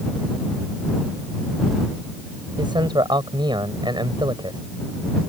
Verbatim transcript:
His sons were Alcmaeon and Amphilochus.